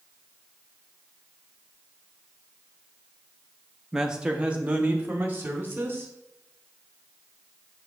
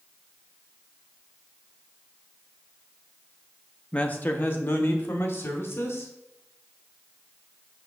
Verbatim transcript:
Master has no need for my services?